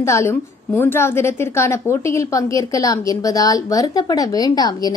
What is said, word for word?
இருந்தாலும் மூன்றாவது இடத்திற்கான போட்டியில் பங்கேற்கலாம் என்பதால் வருத்தப்பட வேண்டாம் என